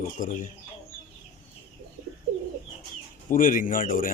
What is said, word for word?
पूरे रिंगा डोरिया